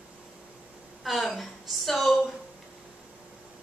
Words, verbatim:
Um, so